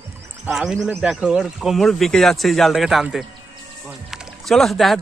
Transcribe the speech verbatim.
আমিনুলের দেখো ওর কোমর বেঁকে যাচ্ছে এই জালটাকে টানতে। চলো দেখা